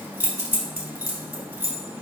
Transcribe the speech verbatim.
(no speech)